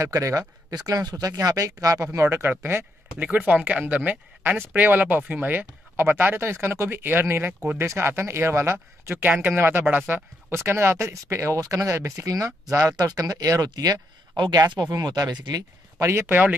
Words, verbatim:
Help करेगा। तो इसके लिए मैंने सोचा कि यहाँ पे एक कार परफ्यूम ऑर्डर करते हैं लिक्विड फॉर्म के अंदर में, एंड स्प्रे वाला परफ्यूम है ये। और बता देता हूँ इसके अंदर कोई भी एयर नहीं है, कोदेश का आता है ना एयर वाला जो कैन के अंदर आता है बड़ा सा, उसके अंदर ज़्यादातर उसके अंदर बेसिकली ना ज़्यादातर उसके अंदर एयर होती है और गैस परफ्यूम होता है बेसिकली। पर ये प्योर